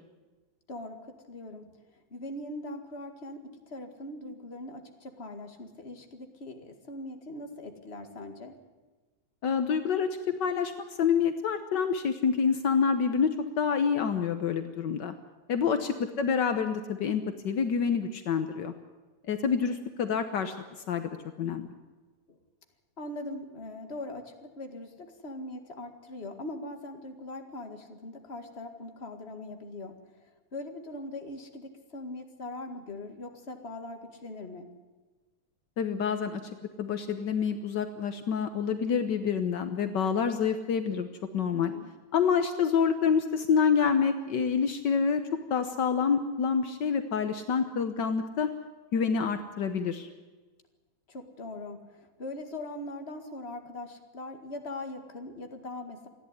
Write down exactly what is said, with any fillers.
Doğru, katılıyorum. Güveni yeniden kurarken iki tarafın duygularını açıkça paylaşması ilişkideki samimiyeti nasıl etkiler sence? Eee, duyguları açıkça paylaşmak samimiyeti arttıran bir şey. Çünkü insanlar birbirini çok daha iyi anlıyor böyle bir durumda. E, bu açıklık da beraberinde tabii empatiyi ve güveni güçlendiriyor. E, tabii dürüstlük kadar karşılıklı saygı da çok önemli. Anladım. Eee, doğru, açıklık ve dürüstlük samimiyeti arttırıyor ama bazen duygular paylaşıldığında karşı taraf bunu kaldıramayabiliyor. Böyle bir durumda ilişkideki samimiyet zarar mı görür yoksa bağlar güçlenir mi? Tabii bazen açıklıkla baş edilemeyip uzaklaşma olabilir birbirinden ve bağlar zayıflayabilir. Bu çok normal. Ama işte zorlukların üstesinden gelmek, eee, ilişkileri çok daha sağlam kılan bir şey ve paylaşılan kırılganlık da güveni arttırabilir. Çok doğru. Böyle zor anlardan sonra arkadaşlıklar ya daha yakın ya da daha